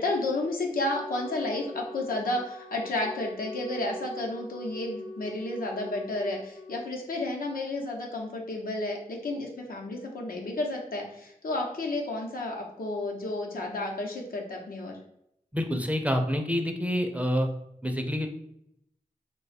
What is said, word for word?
तो दोनों में से क्या कौन-सा लाइफ आपको ज़्यादा अट्रैक्ट करता है कि अगर ऐसा करूँ तो ये मेरे लिए ज़्यादा बेटर है या फिर इस पे रहना मेरे लिए ज़्यादा कंफर्टेबल है, लेकिन इसमें फैमिली सपोर्ट नहीं भी कर सकता है। तो आपके लिए कौन-सा आपको जो ज़्यादा आकर्षित करता है अपनी ओर? बिल्कुल, सही कहा आपने कि देखिए अ, बेसिकली